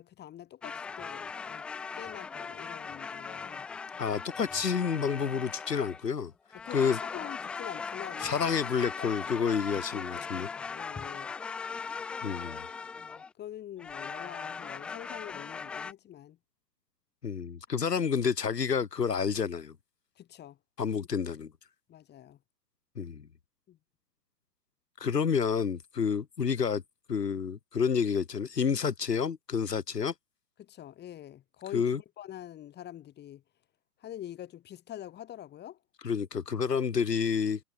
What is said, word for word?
그 다음날 똑같이 또 게임하고 이러는데 아, 똑같은 방법으로 죽지는 않고요. 아 그렇게 그 조금 죽진 않지만 사랑의 블랙홀 그거 얘기하시는 것 같은데. 음. 네. 그거는 뭐 영화 뭐 상상이 넘나들긴 하지만 음. 그 사람은 근데 자기가 그걸 알잖아요. 그쵸. 반복된다는 걸. 맞아요. 음. 음. 그러면 그 우리가 그 그런 얘기가 있잖아요. 임사체험, 근사체험. 그쵸. 예. 거의 그 죽을 뻔한 사람들이 하는 얘기가 좀 비슷하다고 하더라고요. 그러니까 그 사람들이